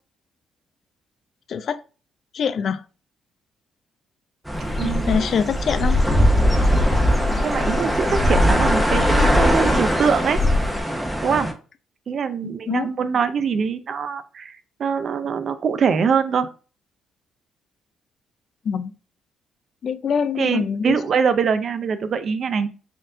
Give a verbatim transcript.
Sự phát triển à? Về sự phát triển không? Nhưng mà ý là sự phát triển nó là một cái trừu tượng ấy, đúng không? Ý là mình đang muốn nói cái gì đấy nó nó nó nó, nó cụ thể hơn thôi. Đi lên thì ví dụ bây giờ bây giờ nha, bây giờ tôi gợi ý nha này.